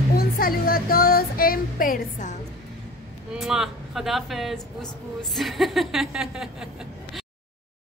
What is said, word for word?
Un saludo a todos en persa. Khadafez, bus bus.